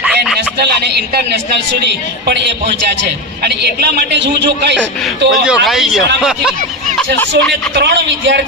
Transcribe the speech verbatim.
એ national અને international સુધી પણ એ પહોંચ્યા છે અને એટલા માટે જ હું જો કહીશ તો છસો ને ત્રણ વિદ્યાર્થી